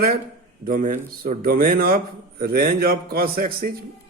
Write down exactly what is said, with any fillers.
domain. So domain of range of cos x is